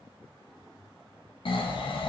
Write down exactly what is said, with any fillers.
(no speech)